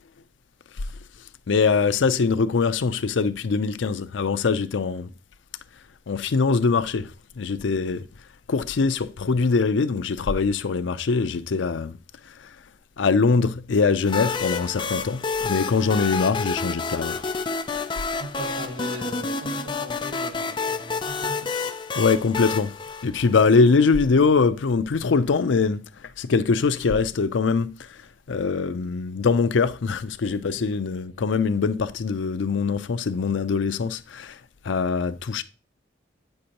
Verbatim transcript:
Mais euh, ça, c'est une reconversion. Je fais ça depuis deux mille quinze. Avant ça, j'étais en, en finance de marché. J'étais courtier sur produits dérivés. Donc, j'ai travaillé sur les marchés. J'étais à, à Londres et à Genève pendant un certain temps. Mais quand j'en ai eu marre, j'ai changé de carrière. Ouais, complètement. Et puis, bah, les, les jeux vidéo, euh, plus, on n'a plus trop le temps, mais c'est quelque chose qui reste quand même euh, dans mon cœur, parce que j'ai passé une- quand même une bonne partie de, de mon enfance et de mon adolescence à toucher